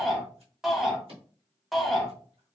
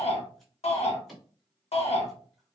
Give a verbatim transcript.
(no speech)